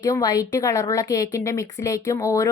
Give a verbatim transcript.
ും വൈറ്റ് കളറുള്ള കേക്കിൻ്റെ മിക്സിലേക്കും ഓരോ